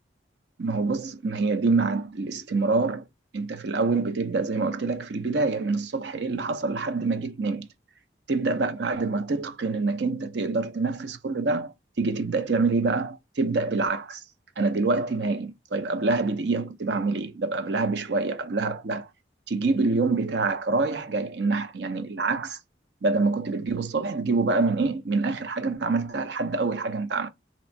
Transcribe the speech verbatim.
ما هو بص، ما هي دي مع الاستمرار. انت في الاول بتبدا زي ما قلت لك في البدايه من الصبح ايه اللي حصل لحد ما جيت نمت. تبدا بقى بعد ما تتقن انك انت تقدر تنفذ كل ده، تيجي تبدا تعمل ايه بقى؟ تبدا بالعكس. انا دلوقتي نايم، طيب قبلها بدقيقه كنت بعمل ايه؟ ده قبلها بشويه، قبلها قبلها تجيب اليوم بتاعك رايح جاي، ان يعني العكس. بدل ما كنت بتجيبه الصبح تجيبه بقى من ايه؟ من اخر حاجه انت عملتها لحد اول حاجه انت عملتها.